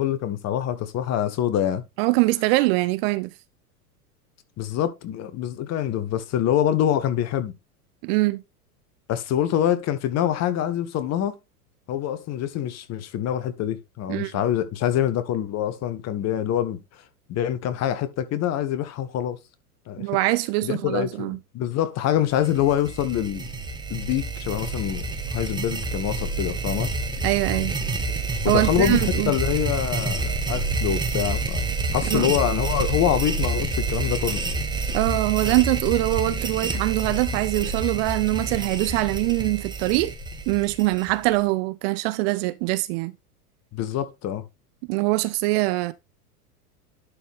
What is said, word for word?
كله كان مصباحة وتصبيحة سودا يعني. هو كان بيستغله يعني كايند اوف. بالظبط. كايند اوف، بس اللي هو برضه هو كان بيحب. امم. بس والتر وايت كان في دماغه حاجة عايز يوصل لها. هو اصلا جيسي مش مش في دماغه الحتة دي، هو مش عاوز مش عايز يعمل ده كله. هو اصلا كان بي... اللي هو بيعمل كام حاجة حتة كده عايز يبيعها وخلاص يعني. هو عايز فلوس بياخد اي وخلاص، فلوس اه. بالظبط، حاجة مش عايز اللي هو يوصل لل البيك شبه مثلا هايزنبرج كان وصل كده، فاهمة؟ ايوه ايوه. هو انت ودخله زي برضه ما في حتة بتقول. اللي هي قتل وبتاع. حاسس اللي هو يعني هو هو عبيط مع في الكلام ده كله. اه، هو زي انت بتقول، هو والتر وايت عنده هدف عايز يوصل له بقى، انه مثلا هيدوس على مين في الطريق مش مهم، حتى لو هو كان الشخص ده ج- جيسي يعني. بالظبط اه. إن هو شخصية